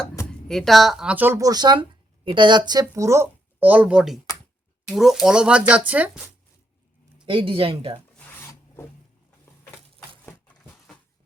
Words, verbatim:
এটা আঁচল পোর্শন, এটা যাচ্ছে পুরো অল বডি, পুরো অল ওভার যাচ্ছে এই ডিজাইনটা।